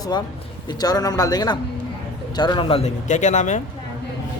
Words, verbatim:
ये चारों नाम डाल देंगे ना, चारों नाम डाल देंगे। क्या क्या नाम है?